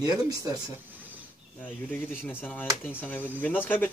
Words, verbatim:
Yiyelim istersen. Ya yürü git işine, sen hayatta insan kaybettin. Beni nasıl kaybettin?